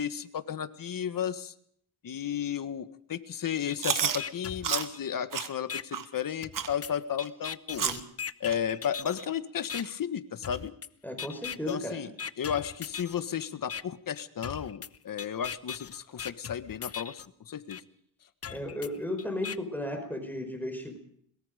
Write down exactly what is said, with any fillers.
cinco alternativas e o, tem que ser esse assunto aqui, mas a questão ela tem que ser diferente, tal e tal e tal. Então, pô, é basicamente questão infinita, sabe? É, com certeza, então, assim, cara. Eu acho que se você estudar por questão, é, eu acho que você consegue sair bem na prova, sim, com certeza. Eu, eu, eu também, tipo, na época de, de vestibular,